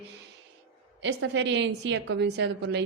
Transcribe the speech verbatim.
Esta feria en sí ha comenzado por la